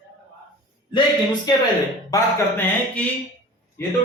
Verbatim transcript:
लेकिन उसके पहले बात करते हैं कि ये तो